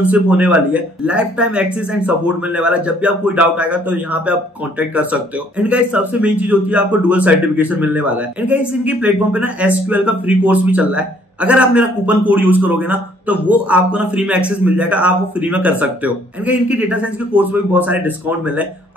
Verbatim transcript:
SIP होने वाली है, life time access and support मिलने वाला है। जब भी आप कोई डाउट आएगा तो यहाँ पे आप कांटेक्ट कर सकते हो। एंड गाइस सबसे मेन चीज होती है आपको डुअल सर्टिफिकेशन मिलने वाला है। एंड गाइस इनकी प्लेटफॉर्म पे ना एसक्यूएल का फ्री कोर्स भी चल रहा है। अगर आप मेरा कूपन कोड यूज करोगे ना तो वो आपको ना फ्री में एक्सेस मिल जाएगा, आप वो फ्री में कर सकते हो। एंड गाइस इनकी डेटा साइंस के कोर्स में भी बहुत सारे डिस्काउंट मिल रहे हैं।